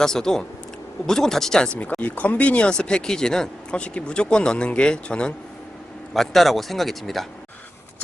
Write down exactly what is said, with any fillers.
받았어도 무조건 다치지 않습니까? 이 컨비니언스 패키지는 솔직히 무조건 넣는 게 저는 맞다라고 생각이 듭니다.